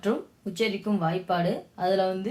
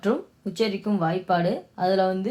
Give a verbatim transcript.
மற்றும் உச்சரிக்கும் வாய்ப்பாடு. அதில் வந்து